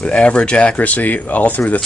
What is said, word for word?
with average accuracy all through the